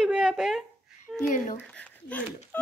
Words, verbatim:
यहाँ पे ये लो ये लो